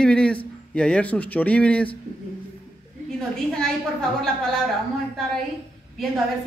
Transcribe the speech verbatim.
choribiris, y ayer sus choribiris. Y nos dicen ahí, por favor, la palabra. Vamos a estar ahí viendo a ver si